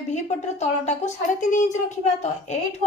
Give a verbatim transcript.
भी पटर तलटा को साढ़े तीन इंच रखा तो एट